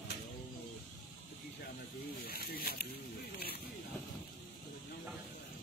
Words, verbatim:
Ayun, pag-isa na di, sinabi.